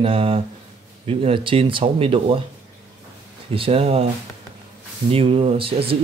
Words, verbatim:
là ví dụ là trên sáu mươi độ thì sẽ nhiều sẽ giữ